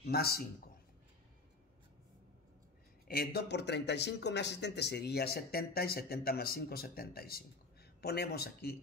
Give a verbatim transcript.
más cinco. Eh, dos por treinta y cinco, mi asistente, sería setenta, y setenta más cinco, setenta y cinco. Ponemos aquí